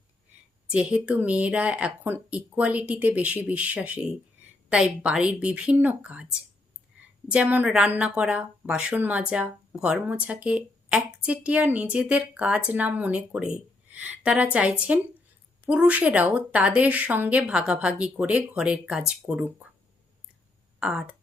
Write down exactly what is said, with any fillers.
যেহেতু মেয়েরা এখন ইকুয়ালিটিতে বেশি বিশ্বাসী, তাই বাড়ির বিভিন্ন কাজ যেমন রান্না করা, বাসন মাজা, ঘর মোছাকে একচেটিয়া নিজেদের কাজ না মনে করে তারা চাইছেন পুরুষেরাও তাদের সঙ্গে ভাগাভাগি করে ঘরের কাজ করুক। আর